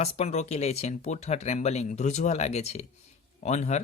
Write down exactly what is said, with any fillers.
શ્વાસ પણ રોકી લે છે. પુટ હર ટ્રેમ્બલિંગ, ધ્રુજવા લાગે છે. On her